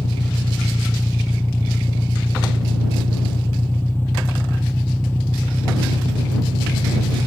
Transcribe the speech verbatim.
(no speech)